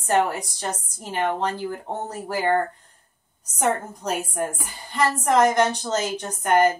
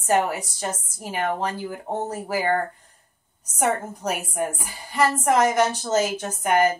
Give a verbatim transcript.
So it's just, you know, one you would only wear certain places. And so I eventually just said,